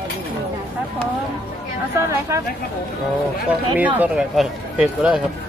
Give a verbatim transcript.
ครับผมเอาซอสอะไรครับโอ้ก็มีซอสอะไรเผ็ดก็ได้ครับ